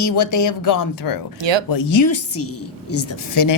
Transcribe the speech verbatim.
what they have gone through. Yep. What you see is the finished